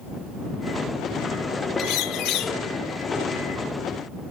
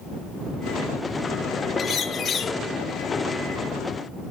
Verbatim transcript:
(no speech)